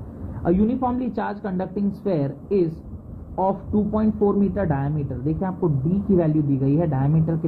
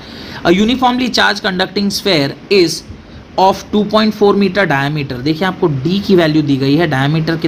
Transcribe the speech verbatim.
A uniformly charged conducting sphere is of two point four metre diameter. देखिए आपको d की value दी गई है, डायमीटर